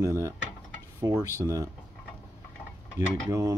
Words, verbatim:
and that force and that get it going.